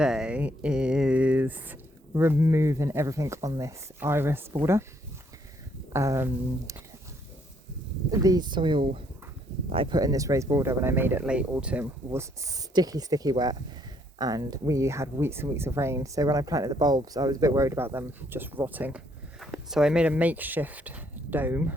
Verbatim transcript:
Today is removing everything on this iris border. Um, the soil that I put in this raised border when I made it late autumn was sticky, sticky wet, and we had weeks and weeks of rain. So when I planted the bulbs, I was a bit worried about them just rotting. So I made a makeshift dome